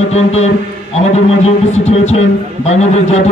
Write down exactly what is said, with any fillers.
আমাদের মাঝে উপস্থিত হয়েছেন বাংলাদেশ জাতীয়